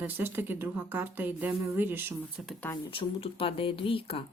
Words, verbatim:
Але все ж таки друга карта йде, ми вирішимо це питання. Чому тут падає двійка?